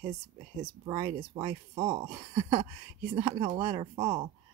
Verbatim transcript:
his his bride, his wife, fall. He's not going to let her fall.